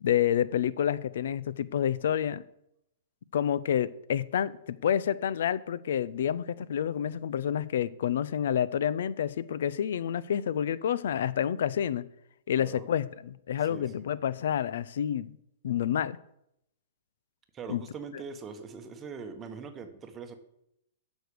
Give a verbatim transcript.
de, de películas que tienen estos tipos de historia, como que es tan- te- puede ser tan real porque digamos que estas películas comienzan con personas que conocen aleatoriamente, así porque sí, en una fiesta o cualquier cosa, hasta en un casino, y las Wow. secuestran. Es algo Sí, que te sí. puede pasar así normal. Claro, Entonces, justamente eso. Es, es- es- ese, me imagino que te refieres a